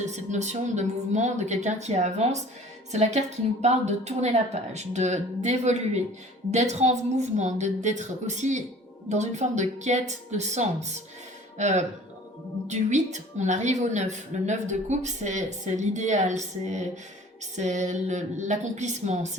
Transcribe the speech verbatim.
Cette notion de mouvement, de quelqu'un qui avance, c'est la carte qui nous parle de tourner la page, de d'évoluer, d'être en mouvement, d'être aussi dans une forme de quête de sens. Euh, du huit, on arrive au neuf. Le neuf de coupe, c'est l'idéal, c'est l'accomplissement,